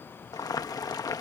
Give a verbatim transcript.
(no speech)